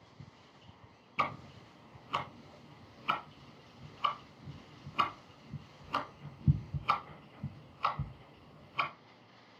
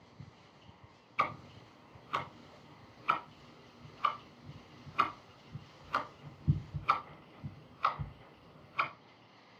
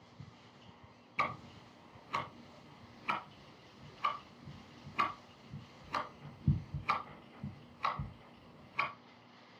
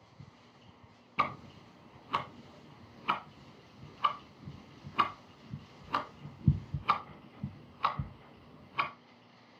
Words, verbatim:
(no speech)